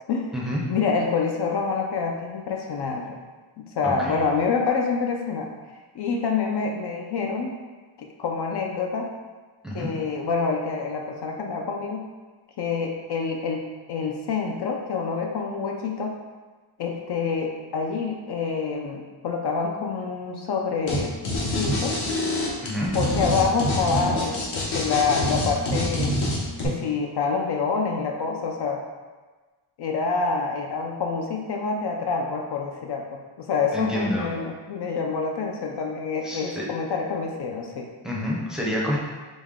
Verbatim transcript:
Ujú. Mira, el Coliseo Romano que va, que es impresionante. O sea, bueno, a Okey. mí me parece impresionante. Y también me, me dijeron, que, como anécdota, Ujú. que, bueno, el que, la persona que andaba conmigo, que el, el, el centro, que uno ve como un huequito, este, allí em, colocaban como un sobrepiso, Ujú. porque abajo estaba este, la, la parte que si estaban los leones y la cosa, o sea, era, era un- como un sistema teatral, pues, por decir algo. O sea, eso me, Entiendo. me, me- me llamó la atención también, e- ese Se comentario que me hicieron, sí. Ujú. Sería como